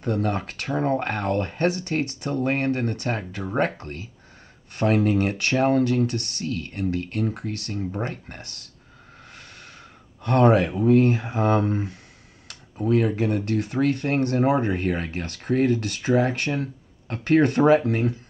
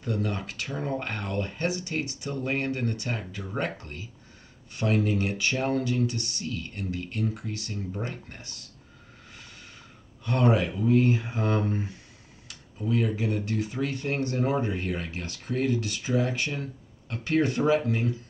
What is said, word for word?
The nocturnal owl hesitates to land and attack directly, finding it challenging to see in the increasing brightness. All right, we um, we are going to do three things in order here, I guess. Create a distraction, appear threatening,